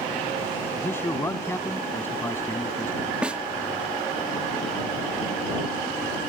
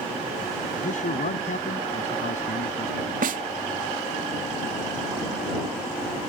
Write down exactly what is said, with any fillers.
Is this your run, Captain? Asked the bystander.